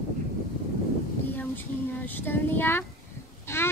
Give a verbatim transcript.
Die misschien uh, steunen, ja.